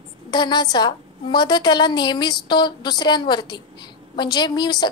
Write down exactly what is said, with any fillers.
धनाचा मद त्याला नेहमीच तो दुसऱ्यांवरती, म्हणजे मी